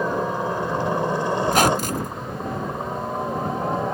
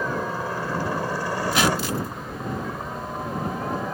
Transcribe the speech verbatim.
(no speech)